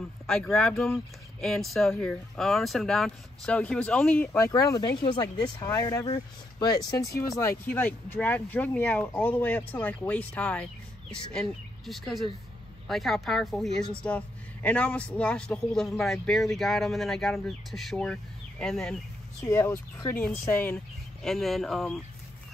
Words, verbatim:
I grabbed him, and so here, I want to set him down. So he was only like right on the bank. He was like this high or whatever. But since he was like, he like dragged, drug me out all the way up to like waist high, and just because of like how powerful he is and stuff. And I almost lost a hold of him, but I barely got him, and then I got him to, to shore. And then, so yeah, it was pretty insane. And then, um,